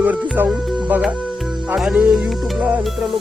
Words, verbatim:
वरती जाऊन बघा आणि युट्यूबला मित्रांनो